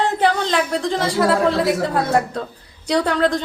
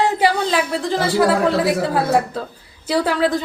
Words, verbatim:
কেমন লাগবে দুজনের সাদা পরলে দেখতে ভালো লাগতো, যেহেতু আমরা দুজন